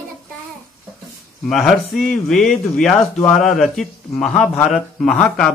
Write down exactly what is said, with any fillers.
लगता है। महर्षि वेद व्यास द्वारा रचित महाभारत महाकाव्य